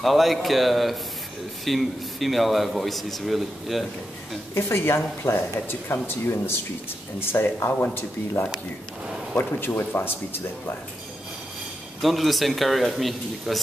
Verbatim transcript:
I like uh, fem female uh, voices, really, yeah. Okay. yeah. If a young player had to come to you in the street and say, I want to be like you, what would your advice be to that player? Don't do the same career as me, because